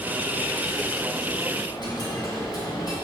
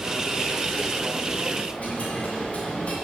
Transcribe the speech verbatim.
(no speech)